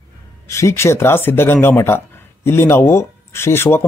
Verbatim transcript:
ಶ್ರೀ ಕ್ಷೇತ್ರ ಸಿದ್ಧಗಂಗಾ ಮಠ. ಇಲ್ಲಿ ನಾವು ಶ್ರೀ ಶಿವಕುಮಾರ